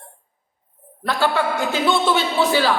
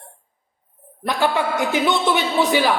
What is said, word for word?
na kapag itinutuwid mo sila,